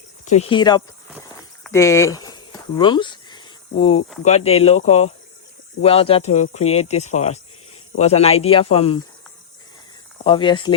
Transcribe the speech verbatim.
to heat up the rooms. We got the local welder to create this for us. It was an idea from, obviously,